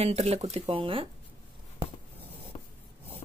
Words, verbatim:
சென்டர்ல குத்திக்கோங்க.